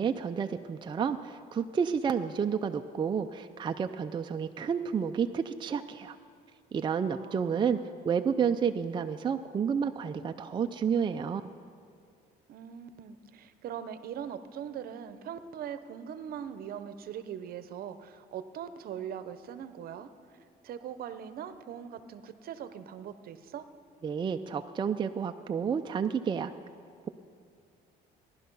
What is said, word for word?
전자제품처럼 국제시장 의존도가 높고 가격 변동성이 큰 품목이 특히 취약해요. 이런 업종은 외부 변수에 민감해서 공급망 관리가 더 중요해요. 음, 그러면 이런 업종들은 평소에 공급망 위험을 줄이기 위해서 어떤 전략을 쓰는 거야? 재고 관리나 보험 같은 구체적인 방법도 있어? 네, 적정 재고 확보, 장기 계약,